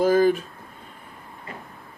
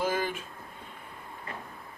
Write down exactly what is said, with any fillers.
Load.